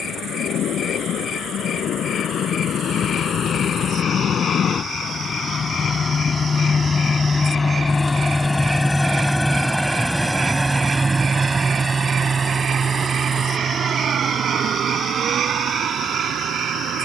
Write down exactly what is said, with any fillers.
(no speech)